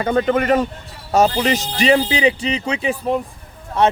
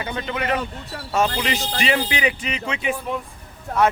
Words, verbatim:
Dhaka metropolitan police ডিএমপির একটি quick response